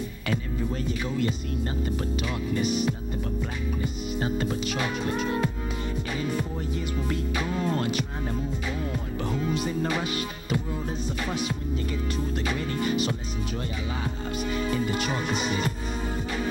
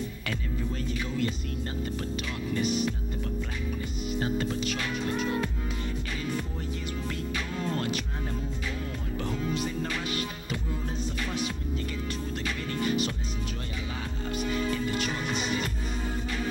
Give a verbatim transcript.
And everywhere you go you see nothing but darkness, nothing but blackness, nothing but chocolate. And in four years we'll be gone, trying to move on, but who's in the rush? The world is a fuss when you get to the gritty, so let's enjoy our lives in the chocolate city.